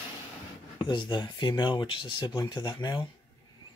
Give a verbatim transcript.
This is the female, which is a sibling to that male.